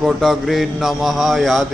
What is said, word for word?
कोटग्रीन नमः या